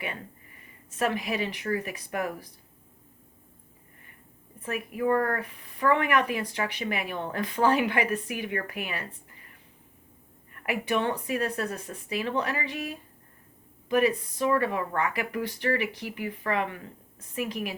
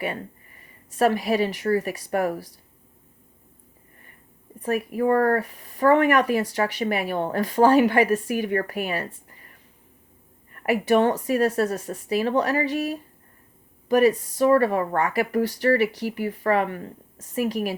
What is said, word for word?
and some hidden truth exposed. It's like you're throwing out the instruction manual and flying by the seat of your pants. I don't see this as a sustainable energy, but it's sort of a rocket booster to keep you from sinking into